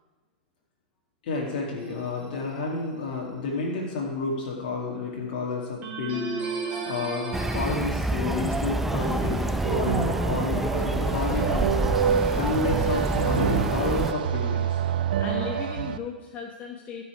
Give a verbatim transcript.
Yeah, exactly. Uh, they're having uh, they maintain some groups uh, called we can call as a pink or forest. They usually follow uh, they are following uh, millions of I mean thousands of pingvins. And living in groups helps them stay